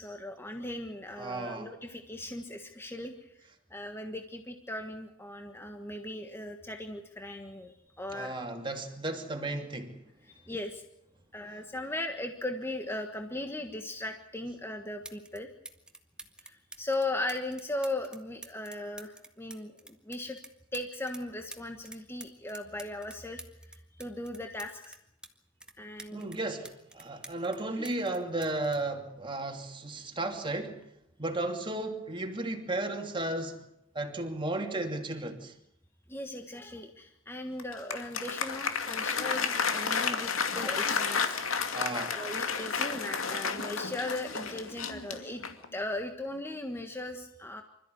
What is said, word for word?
or online uh, Uh, notifications, especially uh, when they keep it turning on, uh, maybe uh, chatting with friend or uh, that's that's the main thing. yes, uh, somewhere it could be uh, completely distracting uh, the people. So I think so. We, uh, I mean, we should take some responsibility uh, by ourselves to do the tasks. Mm, And yes, uh, uh, not only on the uh, s- staff side, but also every parents has uh, to monitor the children. yes, exactly. And uh, uh, they should not compare only with the exams. Uh, Uh, it doesn't ma- uh, measure the intelligence at all. It uh, it only measures. Uh,